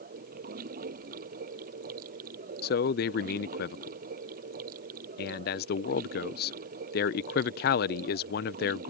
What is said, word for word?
So they remain equivocal. And as the world goes, their equivocality is one of their